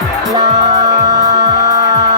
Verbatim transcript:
ลา